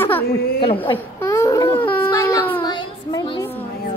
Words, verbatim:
Ui, cái lồng ơi. Smile lang, smile. Smile.